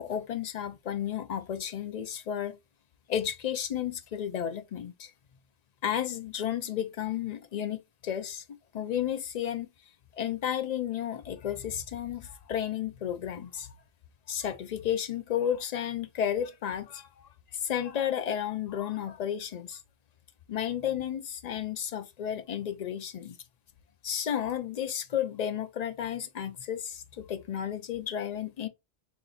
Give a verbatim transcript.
opens up uh, new opportunities for education and skill development. As drones become unique tests, we may see an entirely new ecosystem of training programs, certification codes, and career paths centered around drone operations, maintenance, and software integration. So, this could democratize access to technology driven